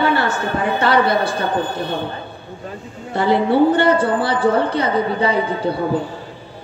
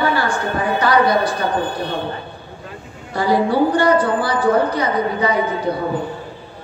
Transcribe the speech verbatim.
না আসতে পারে তার ব্যবস্থা করতে হবে। তাহলে নোংরা জমা জলকে আগে বিদায় দিতে হবে।